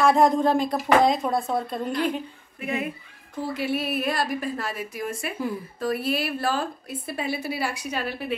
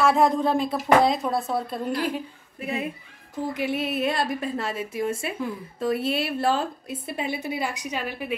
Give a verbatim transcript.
आधा अधूरा मेकअप हुआ है, थोड़ा सा और करूँगी। दिखाई खू के लिए ये अभी पहना देती हूँ इसे। तो ये व्लॉग इससे पहले तो निराक्षी चैनल पे